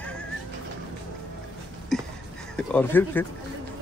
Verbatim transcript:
और फिर फिर